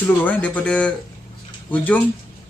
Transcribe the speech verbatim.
seluruh eh daripada ujung